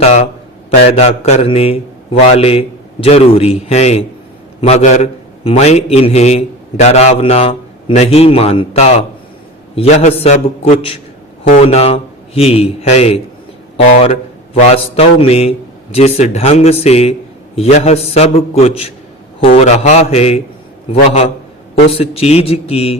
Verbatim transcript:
पैदा करने वाले जरूरी हैं, मगर मैं इन्हें डरावना नहीं मानता। यह सब कुछ होना ही है और वास्तव में जिस ढंग से यह सब कुछ हो रहा है वह उस चीज की